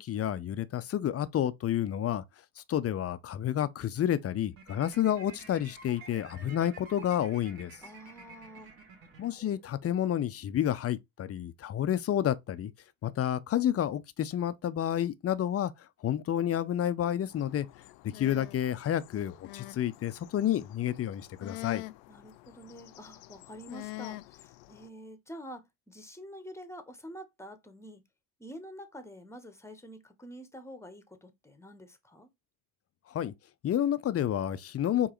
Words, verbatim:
器や揺れたすぐ後というのは、外では壁が崩れたり、ガラスが落ちたりしていて危ないことが多いんであす。あ、もし建物にひびが入ったり、倒れそうだったり、また火事が起きてしまった場合などは本当に危ない場合ですので、できるだけ早く落ち着いて外に逃げるようにしてください。ええ、なるほどね。あ、わかりました。えー、じゃあ、地震の揺れが収まった後に、家の中でまず最初に確認した方がいいことって何ですか？はい。家の中では火の